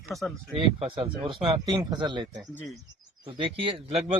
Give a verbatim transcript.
फसल से एक फसल से, और उसमें आप तीन फसल लेते हैं जी। तो देखिए लगभग